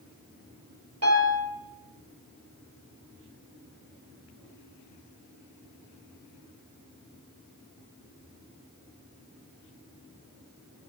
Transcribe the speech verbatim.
(no speech)